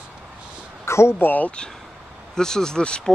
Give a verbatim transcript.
Cobalt. This is the sport.